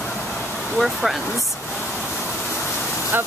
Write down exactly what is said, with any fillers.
we're friends.